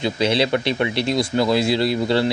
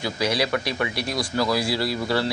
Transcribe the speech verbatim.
जो पहले पट्टी पलटी थी उसमें कोई जीरो की विकरण